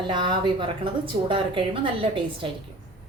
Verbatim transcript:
നല്ല ആവി പറക്കണത് ചൂടാറി കഴിയുമ്പോൾ നല്ല ടേസ്റ്റ് ആയിരിക്കും.